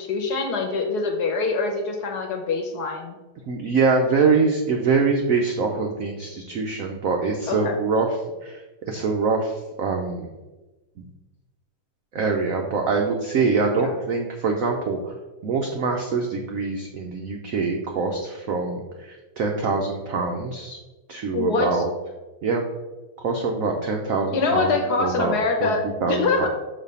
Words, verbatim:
institution? Like, d does it vary, or is it just kinda like a baseline? Yeah, it varies. It varies based off of the institution, but it's a Okay. rough, it's a rough um area. But I would say I Yeah. don't think, for example, most master's degrees in the U K cost from ten thousand pounds to What? about, yeah, cost from about ten You thousand know what they pounds to cost in about America? twenty thousand pounds.